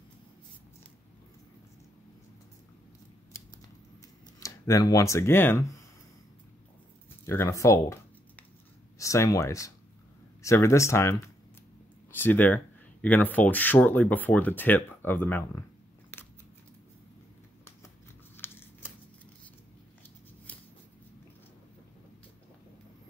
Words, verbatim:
Then once again, you're going to fold. Same ways. Except for this time, see there, you're going to fold shortly before the tip of the mountain.